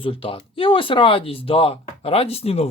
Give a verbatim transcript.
результат. І ось радість, да, радісні новини.